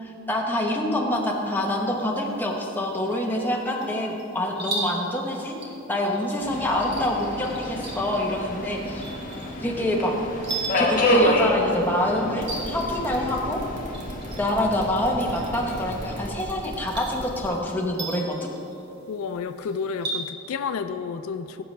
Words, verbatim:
"나 다 잃은 것만 같아. 난 더 받을 게 없어. 너로 인해서 약간 내 아 너무 완전해진 나의 온 세상이 아름다워 못 견디겠어." 이러는데 되게 막 되게 그 여자는 이제 마음을 확인을 하고 나랑 나 마음이 맞다는 걸 약간 세상을 다 가진 것처럼 부르는 노래거든? 우와, 야, 그 노래 약간 듣기만 해도 좀 좋,